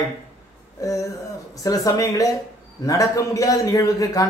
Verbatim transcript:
சில சமயங்களே நடக்க முடியாத நிகழ்வுக்கு